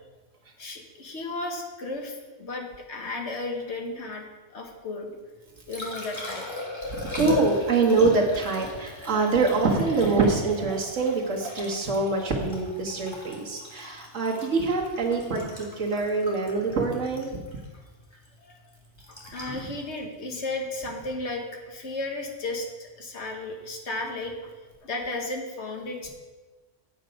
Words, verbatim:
She, he was gruff but had a little heart of gold. You know that type. Oh, I know that type. Uh, they're often the most interesting because there's so much beneath the surface. Uh, did he have any particular memorable line? Uh, he did. He said something like, "Fear is just star- starlight that hasn't found its